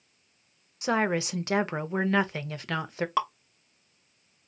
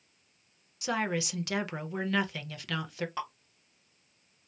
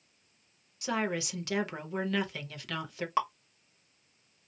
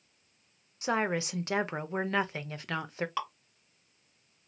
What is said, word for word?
Cyrus and Deborah were nothing if not thrilled.